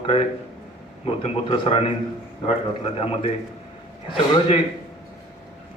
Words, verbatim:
काय गौतमपुत्र सरांनी घाट घातला त्यामध्ये हे सगळं जे